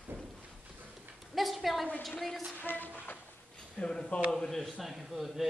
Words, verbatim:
Mister Billy, would you lead us in prayer? Heavenly Father, we just thank you for the day.